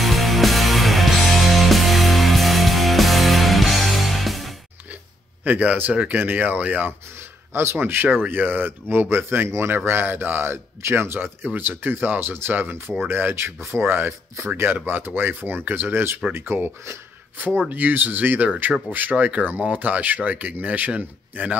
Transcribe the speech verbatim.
Hey guys, Eric and Eli. Uh, I just wanted to share with you a little bit of thing whenever I had uh, Jim's. It was a two thousand seven Ford Edge, before I forget about the waveform, because it is pretty cool. Ford uses either a triple strike or a multi-strike ignition, and I